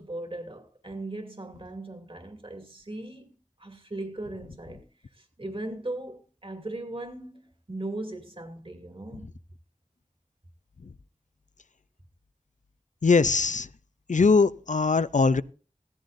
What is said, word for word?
boarded up, and yet sometimes sometimes I see a flicker inside, even though everyone knows it's empty, you know. Yes, you are already